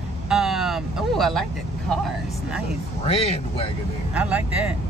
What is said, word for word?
Um, oh, I like the car. It's nice. Grand Wagoneer. I like that.